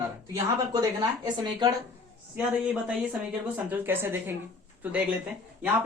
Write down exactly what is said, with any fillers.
तो यहाँ पर आपको देखना है ये समीकरण, यार ये बताइए समीकरण को संतुलित कैसे देखेंगे, तो देख लेते हैं। यहाँ